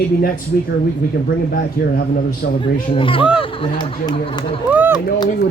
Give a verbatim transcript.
Maybe next week or we, we can bring him back here and have another celebration and have, and have Jim here. I, I know he would